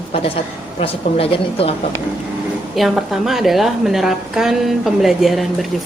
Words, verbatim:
Pada saat proses pembelajaran itu apa? Yang pertama adalah menerapkan pembelajaran berdifferensiasi